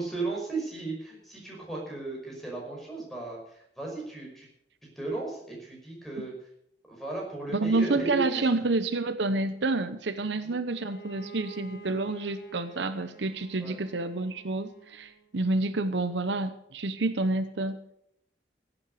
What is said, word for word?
se lancer. Si, si tu crois que, que c'est la bonne chose, bah, vas-y, tu, tu, tu te lances et tu dis que, voilà, pour le Dans, dans ce meilleur et cas-là, je le... suis en train de suivre ton instinct. C'est ton instinct que je suis en train de suivre. Si tu te lances juste comme ça parce que tu te dis que Ouais. c'est la bonne chose, je me dis que bon, voilà, je suis ton instinct.